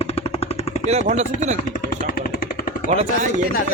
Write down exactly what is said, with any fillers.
এরা ঘন্টা চলছে নাকি ঘন্টা